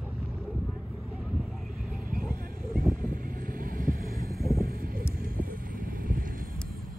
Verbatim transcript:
(no speech)